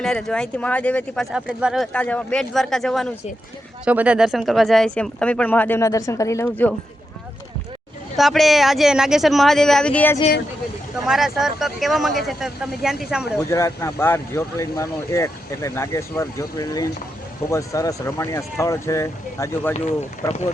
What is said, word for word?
જો અહીંથી મહાદેવેથી પાછા આપણે દ્વારકા જવા બેટ દ્વારકા જવાનું છે. જો બધા દર્શન કરવા જાય છે, તમે પણ મહાદેવના દર્શન કરી લઉં. જો તો આપણે આજે નાગેશ્વર મહાદેવે આવી ગયા છે. તો મારા સર કહેવા માંગે છે, તમે ધ્યાનથી સાંભળો. ગુજરાતના બાર જ્યોતિર્લિંગમાંનું એક એટલે નાગેશ્વર જ્યોતિર્લિંગ ખૂબ જ સરસ રમણીય સ્થળ છે. આજુબાજુ પ્રકૃતિ